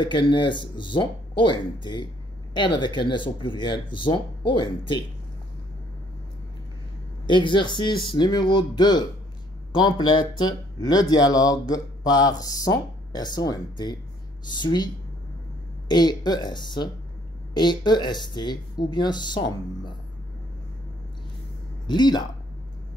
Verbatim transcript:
ذاك الناس زون او ان تي. انا ذاك الناس au pluriel زون او ان تي. Exercice numéro deux. Complète le dialogue par son, S O N T, suis, E E S, et E S T, ou bien somme. Lila.